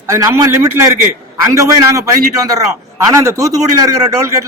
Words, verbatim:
அது நம்ம லிமிட்ல இருக்கு. அங்க போய் நாங்க பயஞ்சிட்டு வந்துடுறோம். ஆனா அந்த தூத்துக்குடியில இருக்கிற டோல்கேட்ல